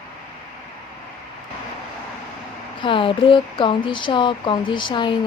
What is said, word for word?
ค่ะเลือกกองที่ชอบกองที่ใช่